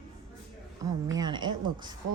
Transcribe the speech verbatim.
Oh man, it looks full.